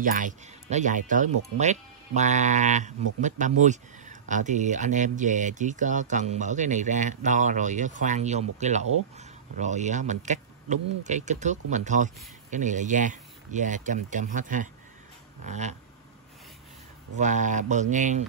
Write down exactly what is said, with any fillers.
dài, nó dài tới một mét ba, một mét ba mươi. À, thì anh em về chỉ có cần mở cái này ra, đo rồi khoan vô một cái lỗ, rồi mình cắt đúng cái kích thước của mình thôi. Cái này là da, da chăm chăm hết ha. À. Và bờ ngang